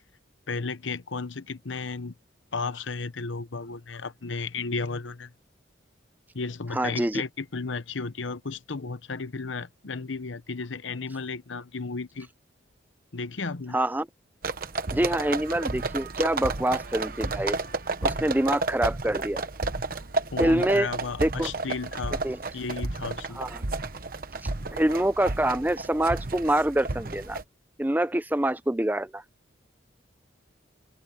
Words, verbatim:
पहले के कौन से कितने पाप सहे थे लोग बागों ने, अपने इंडिया वालों ने, ये सब हाँ बताया। जी इस जी। टाइप की फिल्में अच्छी होती है। और कुछ तो बहुत सारी फिल्में गंदी भी आती है, जैसे एनिमल एक नाम की मूवी थी, देखी आपने? हाँ हाँ। जी हाँ, एनिमल देखिए, क्या बकवास फिल्म थी भाई। उसने दिमाग खराब कर दिया। खून फिल्में खराबा, देखो। अश्लील था, जी, यही था उसमें। हाँ, फिल्मों का काम है समाज को मार्गदर्शन देना, न कि समाज को बिगाड़ना।